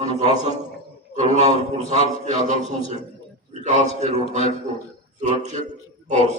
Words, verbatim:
अनुशासन, करुणा और पुरुषार्थ के आदर्शों से विकास के रोडमैप को सुरक्षित और